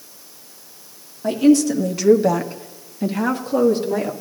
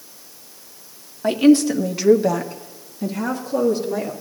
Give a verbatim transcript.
I instantly drew back and half closed my